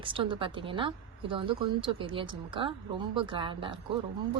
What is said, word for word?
next வந்து பார்த்தீங்கன்னா இது வந்து கொஞ்சம் பெரிய ஜிம்கா, ரொம்ப கிராண்டாக இருக்கும், ரொம்ப